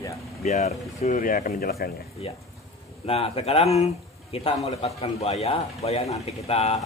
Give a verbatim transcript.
Ya. Biar Surya akan menjelaskannya. Iya. Nah sekarang kita mau lepaskan buaya. Buaya nanti kita